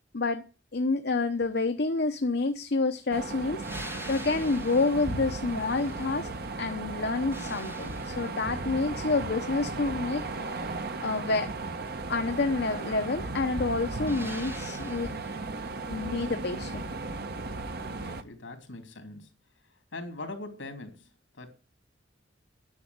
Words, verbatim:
But in uh, the waiting is makes you stress means you can go with the small task and learn something, so that makes your business to make uh, where another le- level, and it also makes you be the patient. Okay, that makes sense. And what about payments? That